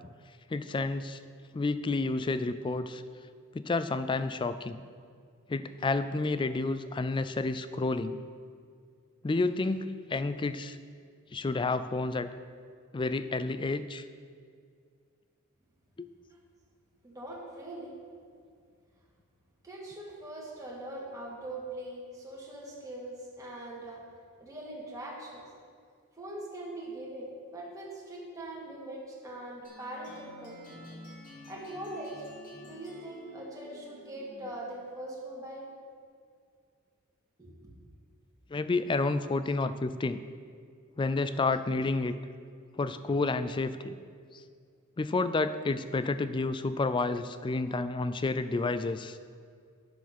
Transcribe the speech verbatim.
It sends weekly usage reports, which are sometimes shocking. It helped me reduce unnecessary scrolling. Do you think young kids should have phones at very early age? Not really. Kids should first uh, learn outdoor play, social skills, and uh, real interactions. Phones can be given, but with strict time limits and parental control. At your age, do you think a child should get uh, their first mobile? Maybe around fourteen or fifteen, when they start needing it for school and safety. Before that, it's better to give supervised screen time on shared devices.